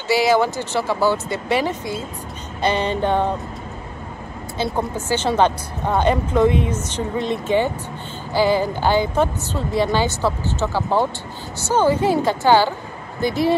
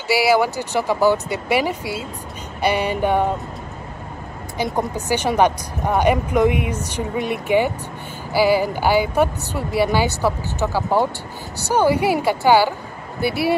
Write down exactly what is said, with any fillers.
Today I wanted to talk about the benefits and uh, and compensation that uh, employees should really get, and I thought this would be a nice topic to talk about. So here in Qatar, they didn't